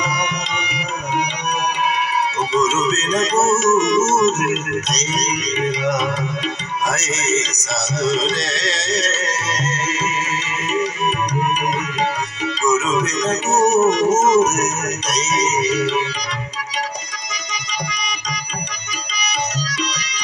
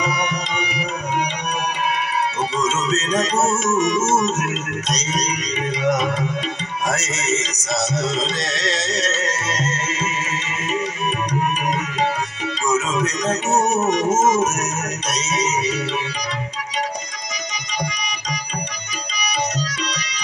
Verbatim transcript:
गुरु बिन बूझ तेरा ऐसा रे गुरु बिन बूझ तेरा